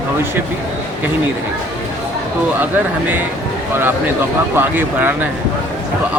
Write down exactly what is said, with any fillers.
भविष्य भी कहीं नहीं रहेगा। तो अगर हमें और अपने दौरा को आगे बढ़ाना है तो